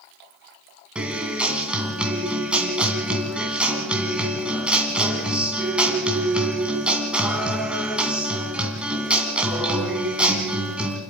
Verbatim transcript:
(no speech)